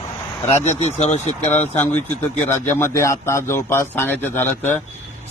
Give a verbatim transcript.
राज्यातील सर्व शेतकऱ्याला सांगू इच्छितो की राज्यामध्ये आता जवळपास सांगायचं झालं तर